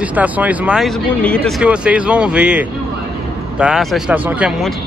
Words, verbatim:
Estações mais bonitas que vocês vão ver, tá? Essa estação aqui é muito